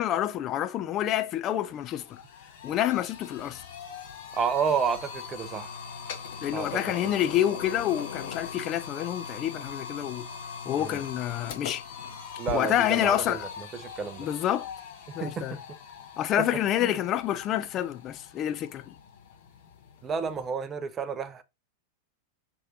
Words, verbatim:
اللي اعرفه اللي اعرفه ان هو لعب في الاول في مانشستر ونهى مسيرته في الارسنال. اه اه اعتقد كده صح، لان وقتها كان هنري جه وكده وكان مش عارف في خلاف ما بينهم تقريبا حاجه زي كده وهو كان مشي وقتها. هنري اصلا مفيش الكلام ده بالظبط. اصل انا فاكر ان هنري كان راح برشلونه لسبب، بس هي دي الفكره. لا لا ما هو هنري فعلا راح